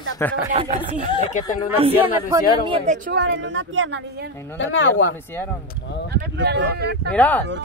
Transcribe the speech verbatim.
Es que tengo una tierna lo hicieron. En una tierna le hicieron. En una tierna lo hicieron. Mira.